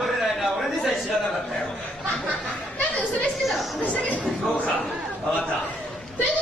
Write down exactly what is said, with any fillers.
俺ら俺でさえ知らなかったよ。だって嘘でしてたの私だけ。そうか、分かった。